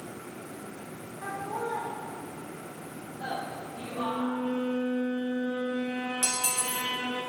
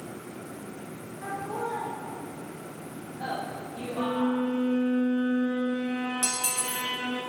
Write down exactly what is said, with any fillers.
(no speech)